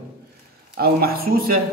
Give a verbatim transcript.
أو محسوسة